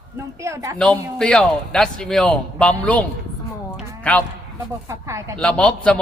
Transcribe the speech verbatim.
นมเปรี้ยวดัชมิลนมเปรี้ยวดัชมิลบำรุงสมองครับระบบขับถ่ายกันระบบสมอง